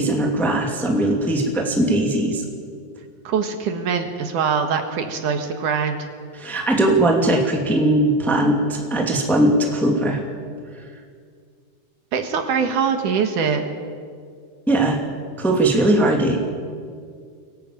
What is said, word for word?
and our grass. I'm really pleased we've got some daisies. Corsican mint as well, that creeps low to the ground. I don't want a creeping plant, I just want clover. But it's not very hardy, is it? Yeah, clover's really hardy.